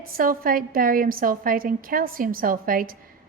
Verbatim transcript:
sulfate, barium sulfate and calcium sulfate